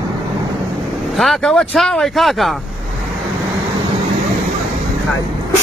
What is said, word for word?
Kaka, wachawi kaka.